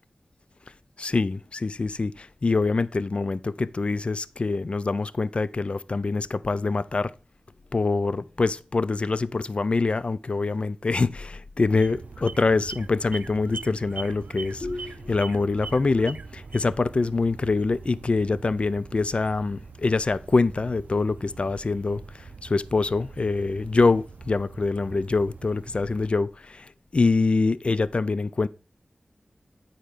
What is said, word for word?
Sí, sí, sí, sí. Y obviamente el momento que tú dices que nos damos cuenta de que Love también es capaz de matar por, pues, por decirlo así, por su familia, aunque obviamente tiene otra vez un pensamiento muy distorsionado de lo que es el amor y la familia. Esa parte es muy increíble y que ella también empieza, mm, ella se da cuenta de todo lo que estaba haciendo su esposo, eh, Joe, ya me acordé del nombre, Joe, todo lo que estaba haciendo Joe, y ella también encuentra